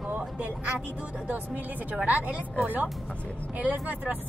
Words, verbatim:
del Attitude dos mil dieciocho, ¿verdad? Él es Polo. Es, así es. Él es nuestro asesor